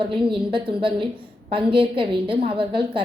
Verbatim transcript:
அவர்களின் இன்ப துன்பங்களில் பங்கேற்க வேண்டும். அவர்கள்